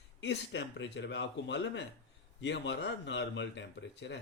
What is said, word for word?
इस टेम्परेचर पे आपको मालूम है ये हमारा नॉर्मल टेम्परेचर है।